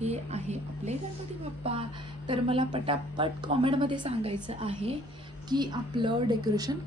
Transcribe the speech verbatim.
हे आहे आपले गणपती बाप्पा. तर मला पटापट कॉमेंटमध्ये सांगायचं आहे की आपलं डेकोरेशन